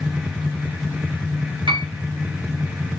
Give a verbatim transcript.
(no speech)